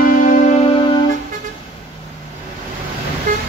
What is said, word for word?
(no speech)